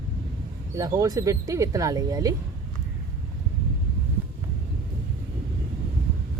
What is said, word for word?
ఇలా హోల్స్ పెట్టి విత్తనాలు వేయాలి.